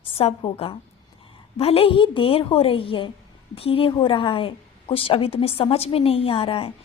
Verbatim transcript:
सब होगा। भले ही देर हो रही है, धीरे हो रहा है, कुछ अभी तुम्हें समझ में नहीं आ रहा है,